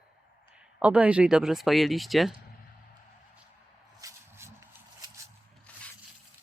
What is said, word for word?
Obejrzyj dobrze swoje liście.